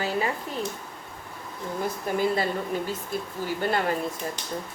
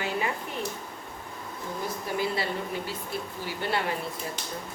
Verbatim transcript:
નાખી મસ્ત મેંદા લોટની બિસ્કિટ પૂરી બનાવવાની છે. તો